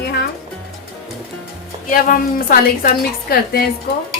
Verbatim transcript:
यहाँ ये अब हम मसाले के साथ मिक्स करते हैं इसको।